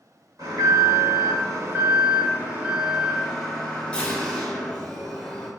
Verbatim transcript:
(no speech)